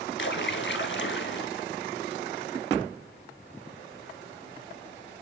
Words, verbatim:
(no speech)